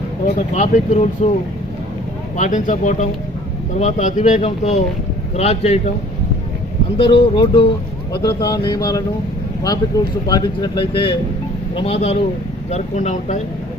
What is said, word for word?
తర్వాత traffic rules పాటించకపోవటం, తర్వాత అతివేగంతో cross చేయటం. అందరూ రోడ్డు భద్రతా నియమాలను ట్రాఫిక్ రూల్స్ పాటించినట్లయితే ప్రమాదాలు జరగకుండా ఉంటాయి.